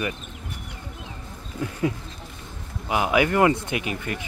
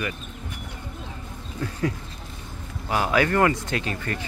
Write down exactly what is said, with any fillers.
Good. Wow, everyone's taking pictures.